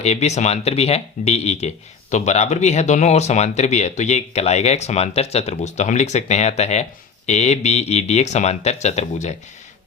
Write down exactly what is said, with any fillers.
A B समांतर भी है डी ई के, तो बराबर भी है दोनों और समांतर भी है, तो ये कहलाएगा एक समांतर चतुर्भुज। तो हम लिख सकते हैं अतः ए बी ई डी एक समांतर चतुर्भुज है।